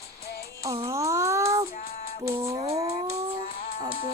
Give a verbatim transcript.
Abo. Abo.